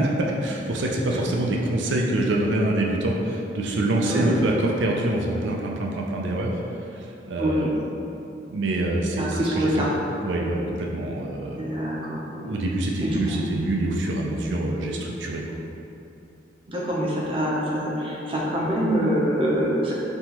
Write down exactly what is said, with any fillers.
C'est pour ça que ce n'est pas forcément des conseils que je donnerais à un débutant, de se lancer un peu à corps perdu en faisant plein, plein, plein, plein, plein d'erreurs. Euh, oui. Mais euh, c'est ce que je fais. Oui, complètement. Euh, au début, c'était nul, c'était nul, et au fur et à mesure, euh, j'ai structuré. D'accord, mais ça t'a ça, ça a quand même... Euh,